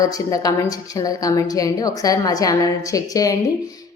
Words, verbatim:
వచ్చిందా కామెంట్ సెక్షన్లో కామెంట్ చేయండి. ఒకసారి మా ఛానల్ చెక్ చేయండి.